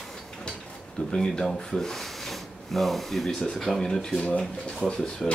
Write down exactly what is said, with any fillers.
to bring it down first. Now, if it's a subcutaneous tumor, of course, it's